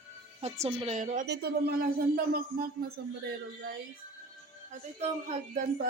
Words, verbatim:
At sombrero. At ito naman ang Santa Makmak na sombrero, guys. At ito ang hagdan pa.